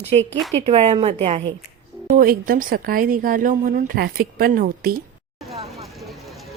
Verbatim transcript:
जे की टिटवाळ्यामध्ये आहे. तो एकदम सकाळी निघालो म्हणून ट्रॅफिक पण नव्हती.